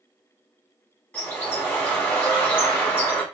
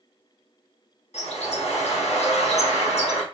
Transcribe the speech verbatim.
(no speech)